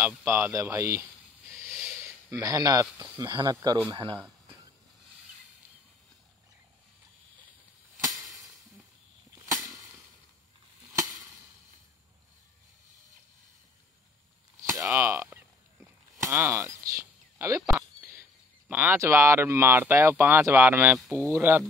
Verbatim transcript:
अब बात है भाई मेहनत मेहनत करो मेहनत। चार पाँच अबे पाँच पाँच बार मारता है और पाँच बार में पूरा